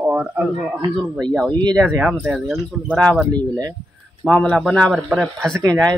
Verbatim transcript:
और अंशुल भैया ये जैसे हम तैसे अंशुल बराबर लेवल है मामला बराबर पर फंस के जाए